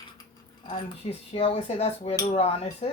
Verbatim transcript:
And she, she always said that's where the rawness is.